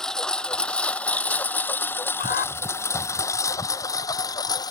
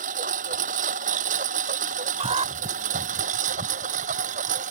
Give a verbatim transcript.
(no speech)